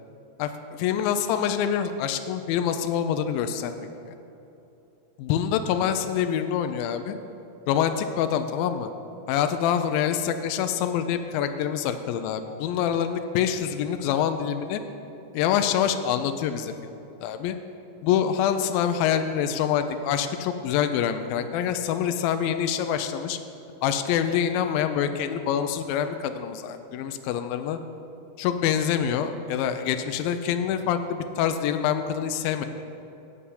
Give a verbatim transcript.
Filmin asıl amacı ne biliyor musun? Aşkın bir masal olmadığını göstermek. Yani. Bunda Tom Hansen diye birini oynuyor abi. Romantik bir adam, tamam mı? Hayata daha realist yaklaşan Summer diye bir karakterimiz var, kadın abi. Bunun aralarındaki beş yüz günlük zaman dilimini yavaş yavaş anlatıyor bize abi. Bu Hansen abi hayalini, romantik, aşkı çok güzel gören bir karakter. Yani Summer ise abi yeni işe başlamış. Aşkı, evliliğe inanmayan, böyle kendini bağımsız gören bir kadınımız abi. Günümüz kadınlarına çok benzemiyor ya da geçmişte de kendine farklı bir tarz diyelim. Ben bu kadını hiç sevmedim.